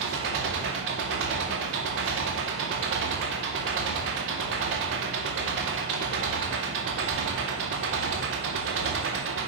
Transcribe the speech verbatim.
(no speech)